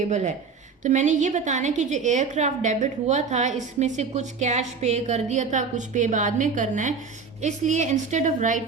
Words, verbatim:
Table है। तो मैंने ये बताना है कि जो एयरक्राफ्ट डेबिट हुआ था इसमें से कुछ कैश पे कर दिया था, कुछ पे बाद में करना है। इसलिए इंस्टेड ऑफ राइट